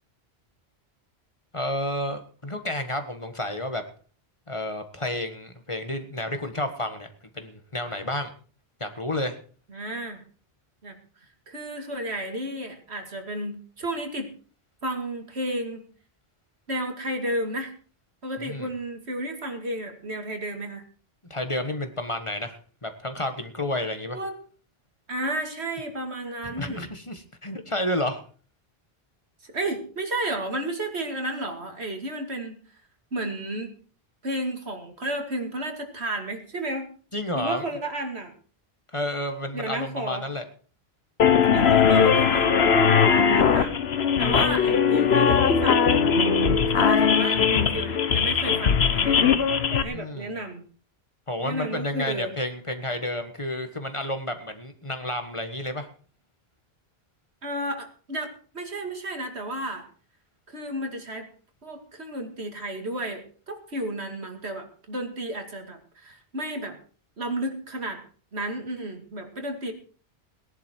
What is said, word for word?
เออคุณข้าวแกงครับผมสงสัยว่าแบบเออเพลงเพลงที่แนวที่คุณชอบฟังเนี่ยมันเป็นแนวไหนบ้างอยากรู้เลยอ่าเนี่ยคือส่วนใหญ่นี่อาจจะเป็นช่วงนี้ติดฟังเพลงแนวไทยเดิมนะปกอืมติคุณฟิลนี่ฟังเพลงแบบแนวไทยเดิมไหมคะไทยเดิมนี่เป็นประมาณไหนนะแบบข้างข้าวกินกล้วยอะไรอย่างงี้ป่ะ พวกอ่าใช่ประมาณนั้น ใช่ด้วยเหรอเอ้ยไม่ใช่เหรอมันไม่ใช่เพลงอันนั้นเหรอไอ้ที่มันเป็นเหมือนเพลงของเขาเรียกว่าเพลงพระราชทานไหมใช่ไหมจริงเหรอหรือว่าคนละอันอ่ะเออเออมันมันอารมณ์ปเดี๋ยวนะขอ ระมาณนั้นแหละเออเออทำนองประมาณนั้นน่ะแต่ว่าไอ้เพลงไทยเดิมที่ฟังคือส่วนมากคุณฟิลยังไม่เคยฟังใช่ไหมอยากให้แบบแนะนอืมโหำแนะมันมันเป็นนำก็คือยังไงเนี่ยเพลงเพลงไทยเดิมคือคือมันอารมณ์แบบเหมือนนางรำอะไรอย่างงี้เลยป่ะเออยังไม่ใช่ไม่ใช่นะแต่ว่าคือมันจะใช้พวกเครื่องดนตรีไทยด้วยก็ฟิลนั้นมั้งแต่แบบดนตรีอาจจะแบบไม่แบบล้ำลึกขนาดนั้นอืมแบบไม่ดนตรี